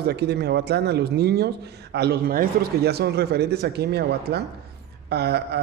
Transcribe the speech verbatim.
de aquí de Miahuatlán, a los niños, a los maestros que ya son referentes aquí en Miahuatlán, a, a